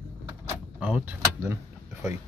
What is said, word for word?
out. Then if I